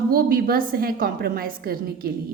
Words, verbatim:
वो भी बस है कॉम्प्रोमाइज़ करने के लिए।